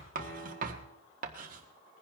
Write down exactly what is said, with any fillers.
(no speech)